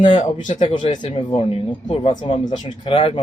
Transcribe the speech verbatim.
Oblicze tego, że jesteśmy wolni. No kurwa, co mamy zacząć kraść?